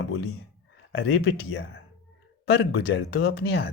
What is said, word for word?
बोली, अरे बिटिया, पर गुजर तो अपने